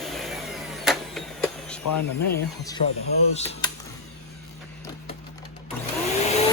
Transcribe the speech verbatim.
It's fine to me. Let's try the hose.